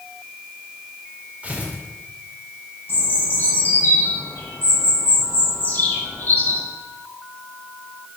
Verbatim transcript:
(no speech)